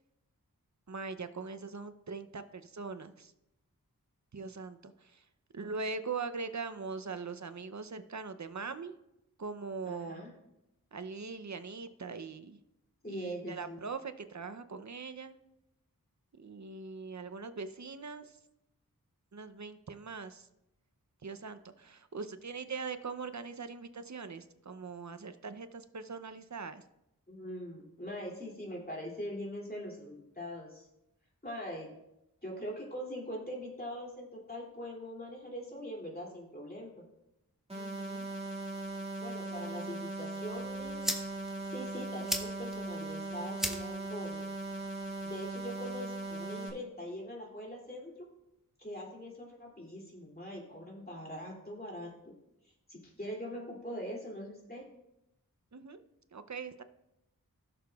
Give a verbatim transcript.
Mae, ya con eso son treinta personas. Dios santo. Luego agregamos a los amigos cercanos de mami, como Ajá. a Lili, Anita y, Sí, y a ellos la sí. profe que trabaja con ella, y algunas vecinas, unas veinte más. Dios santo. ¿Usted tiene idea de cómo organizar invitaciones? ¿Cómo hacer tarjetas personalizadas? Mm, mae, sí, sí, me parece bien eso de los invitados. Mae, yo creo que con cincuenta invitados en total podemos manejar eso bien, ¿verdad? Sin problema. Bueno, para las invitaciones, sí, sí, tarjetas personalizadas sería la forma. De hecho, yo conozco una imprenta ahí en Alajuela Centro que hacen eso rapidísimo, mae, y cobran barato, barato. Si quiere, yo me ocupo de eso, no sé usted. Ujú, ok, está